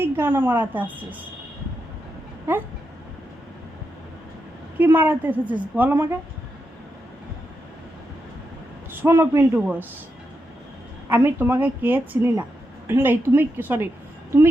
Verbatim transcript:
গান মারাতে আসছিস? হ্যাঁ, কি মারাতে এসেছিস বল আমাকে। শোনো পিন্টু ঘোষ, আমি তোমাকে কে চিনি না, তুমি সরি তুমি